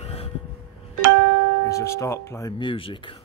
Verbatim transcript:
is I start playing music.